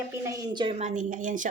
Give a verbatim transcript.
Pinay in Germany. Ayan siya.